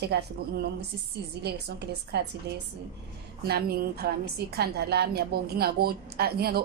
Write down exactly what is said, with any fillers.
kahle noma sisizile sonke lesikhathi lesi nami ngiphakamisa ikhanda lami yabo ngingako ngingako